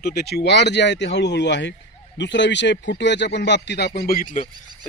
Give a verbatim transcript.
तो त्याची वाढ जी आहे ती हळूहळू आहे. दुसरा विषय फुटव्याच्या पण बाबतीत आपण बघितलं